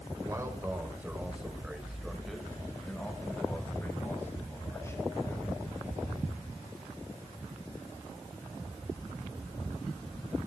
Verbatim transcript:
Wild dogs are also very destructive and often cause big losses on our sheep.